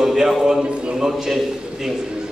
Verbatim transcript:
on their own will not change things.